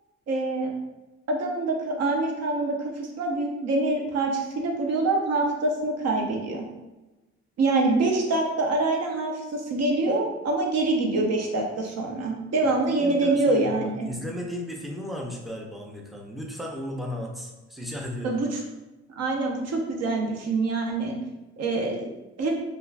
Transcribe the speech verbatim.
Eee, adamın da ka amir kambur da kafasına büyük demir parçasıyla vuruyorlar, hafızasını kaybediyor. Yani beş dakika arayla hafızası geliyor ama geri gidiyor beş dakika sonra. Devamlı yenileniyor Enteresan. yani. İzlemediğim bir filmi varmış galiba Amerikan. Lütfen onu bana at. Rica Ve ediyorum. bu ç aynen bu çok güzel bir film yani. Eee, hep